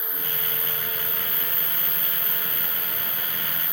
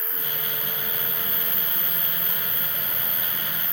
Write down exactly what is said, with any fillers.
(no speech)